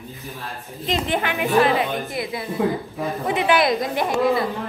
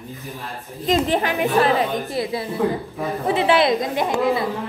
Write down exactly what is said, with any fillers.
त्यो देखाने छैन के जानु उ त्यो दाइहरुको देखाइदिनु